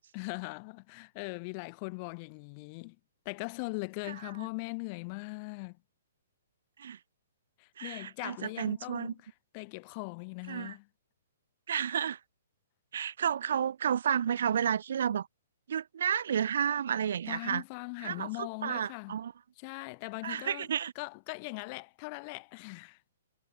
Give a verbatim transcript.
เออมีหลายคนบอกอย่างนี้แต่ก็ซนเหลือเกินค่ะพ่อค่ะแม่เหนื่อยมากเหนื่อยจับแล้วอาจจะเป็นยังต้องช่วงเตยเก็บของอีกนะคะค่ะเขาเขาเขาฟังไหมคะเวลาที่เราบอกหยุดนะหรือห้ามอะไรอย่างเงี้ฟังยค่ะฟังหัห้ามเอาเข้านมามองปากด้วยค่ะอ๋อ ใช่แต่บางทีก็ก็ ก็อย่างนั้นแหละเท่านั้นแหละ